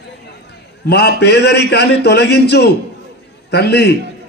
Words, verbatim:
మా పేదరికాన్ని తొలగించు తల్లి